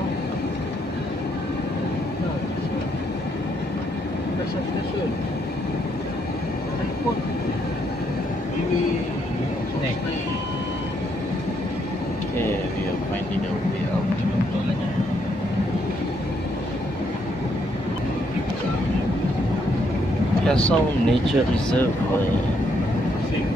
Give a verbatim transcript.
Ja, das ist, das ist wieder schön. Telepon. Ini. Next. Okay, we are finding a way out of Tolanya. Kasau Nature Reserve.